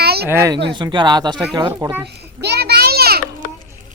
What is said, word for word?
ಏ ನೀನು ಸುಮ್ಕೆ ಆತ ಅಷ್ಟೇ ಕೇಳಿದ್ರೆ ಕೊಡ್ತೀನಿ.